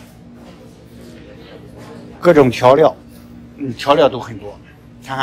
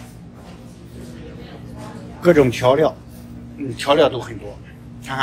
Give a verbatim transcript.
各种调料，嗯，调料都很多。